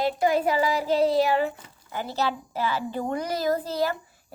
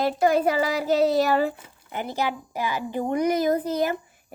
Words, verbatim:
എട്ട് വയസ്സുള്ളവർക്ക് ചെയ്യാം. എനിക്ക് ജൂണിൽ യൂസ് ചെയ്യാം.